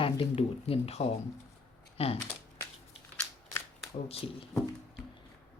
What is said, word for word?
การดึงดูดเงินทองอ่าโอเค